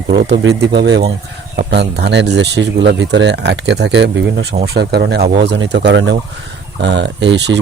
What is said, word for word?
গ্রোথও বৃদ্ধি পাবে এবং আপনার ধানের যে শীষগুলো ভিতরে আটকে থাকে বিভিন্ন সমস্যার কারণে, আবহাওয়াজনিত কারণেও এই শীষ